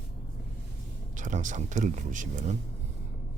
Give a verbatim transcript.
차량 상태를 누르시면은